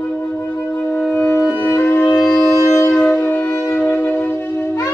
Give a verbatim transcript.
(no speech)